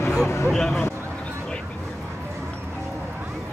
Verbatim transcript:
Yeah, no.